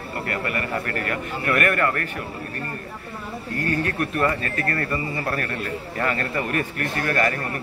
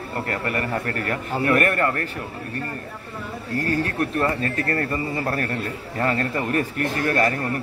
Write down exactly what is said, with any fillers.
Okay, അപ്പോൾ എല്ലാവരും happy ആയിട്ടിരിക്കുക. അങ്ങനെ ഒരേ ഒരു അപേക്ഷയുള്ളൂ, ഇതിന് ഈ ലിങ്കിൽ കുത്തുക ഞെട്ടിക്കുന്ന ഇതൊന്നും പറഞ്ഞിട്ടില്ല. ഞാൻ അങ്ങനത്തെ ഒരു എക്സ്ക്ലൂസീവ് കാര്യങ്ങളൊന്നും